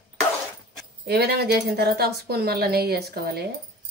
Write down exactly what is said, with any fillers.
ఈ విధంగా చేసిన తర్వాత ఒక స్పూన్ మళ్ళీ నెయ్యి వేసుకోవాలి.